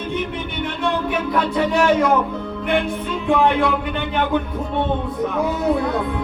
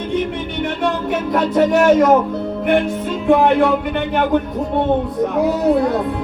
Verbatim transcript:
Kimi ninonke nkhatheleyo nesindwayo mina ngiyakukhumuza.